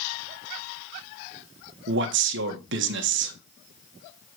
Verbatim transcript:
What's your business?